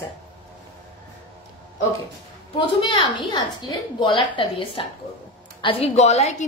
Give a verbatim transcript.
ওকে, প্রথমে আমি আজকে গলারটা দিয়ে স্টার্ট করব। আজকে গলায়